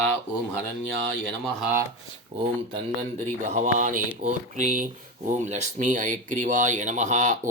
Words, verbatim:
ஓம் ஹரண்யாய நமஹ. ஓம் தன்வந்திரி பகவானே போற்றி. ஓம் லக்ஷ்மி அயக்ரிவாய நமஹ.